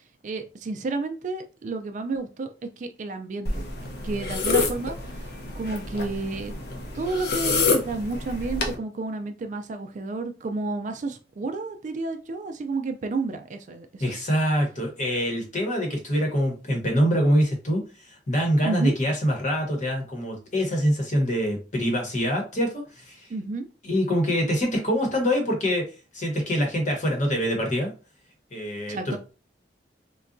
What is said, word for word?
Eh, sinceramente, lo que más me gustó es que el ambiente, que de alguna forma, como que todo lo que es, da mucho ambiente, como con un ambiente más acogedor, como más oscuro, diría yo, así como que penumbra, eso es, eso es. Exacto. El tema de que estuviera como en penumbra, como dices tú, dan ganas de Ujú, quedarse más rato, te dan como esa sensación de privacidad, ¿cierto? ujú, Y como que te sientes cómodo estando ahí porque sientes que la gente afuera no te ve de partida. Eh, tú- exacto.